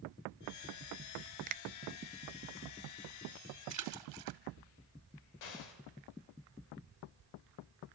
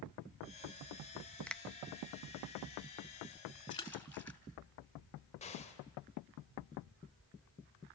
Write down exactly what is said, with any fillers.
(no speech)